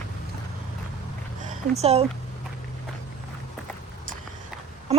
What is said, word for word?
And so I'm